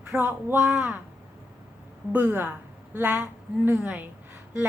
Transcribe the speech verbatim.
เพราะว่าเบื่อและเหนื่อย